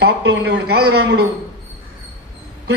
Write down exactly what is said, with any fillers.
టాప్లో ఉండేవాడు కాదు రాముడు.